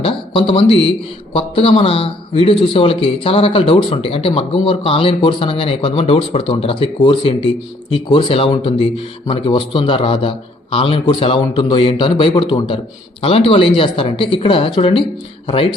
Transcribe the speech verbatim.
కొంతమంది కొత్తగా మన వీడియో చూసే వాళ్ళకి చాలా రకాల డౌట్స్ ఉంటాయి. అంటే మగ్గం వర్క్ ఆన్లైన్ కోర్స్ అనగానే కొంతమంది డౌట్స్ పడుతూ ఉంటారు. అసలు ఈ కోర్స్ ఏంటి, ఈ కోర్స్ ఎలా ఉంటుంది, మనకి వస్తుందా రాదా, ఆన్లైన్ కోర్స్ ఎలా ఉంటుందో ఏంటో అని భయపడుతూ ఉంటారు. అలాంటి వాళ్ళు ఏం చేస్తారంటే ఇక్కడ చూడండి, రైట్